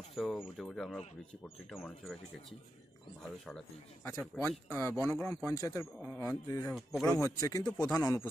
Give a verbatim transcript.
তো বুঝে বুঝে আমরা ঘুরেছি, প্রত্যেকটা মানুষের কাছে গেছি, খুব ভালো সাড়া পেয়েছি। আচ্ছা, বনগ্রাম পঞ্চায়েতের প্রোগ্রাম হচ্ছে কিন্তু প্রধান অনুপস্থিত।